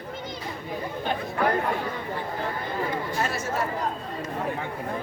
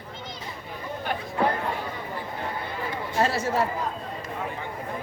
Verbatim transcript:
Ano sila?